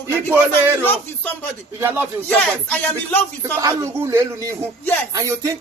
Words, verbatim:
because I'm in love with somebody. You are in love with somebody. Yes, I am in love with somebody. Yes. And you think